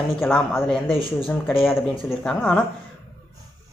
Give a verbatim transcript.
பண்ணிக்கலாம், அதில் எந்த இஷ்யூஸும் கிடையாது அப்படின்னு சொல்லியிருக்காங்க. ஆனால்